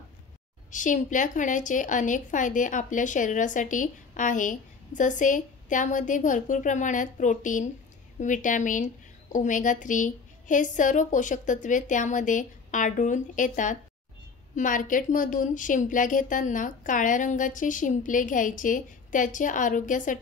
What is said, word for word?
शिंपल्या खाण्याचे अनेक फायदे आपल्या शरीरासाठी आहे, जसे त्यामध्ये भरपूर प्रमाणात प्रोटीन, विटॅमिन, ओमेगा थ्री हे सर्व पोषक तत्वे त्यामध्ये आढळून येतात. मार्केटमधून शिंपल्या घेताना काळ्या रंगाचे शिंपले घ्यायचे. त्याचे आरोग्यासाठी